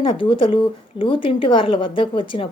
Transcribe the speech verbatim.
దూతలు లూతు ఇంటి వారి వద్దకు వచ్చినప్పుడు